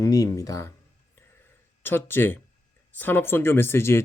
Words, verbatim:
정리입니다. 첫째, 산업선교 메시지의